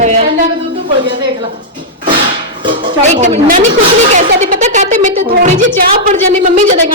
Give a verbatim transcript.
ਇੰਨਾ ਕੁ ਦੁੱਧ ਹੋ ਗਿਆ ਦੇਖ ਲਾ ਇੱਕ ਮੈਂ ਨਹੀਂ ਕੁਝ ਨਹੀਂ ਕਹਿ ਸਕਦੀ ਪਤਾ ਕਾਤੇ ਮੇਰੇ ਤੇ ਥੋੜੀ ਜਿਹੀ ਚਾਹ ਪੜ ਜਾਂਦੀ ਮੰਮੀ ਜਦੋਂ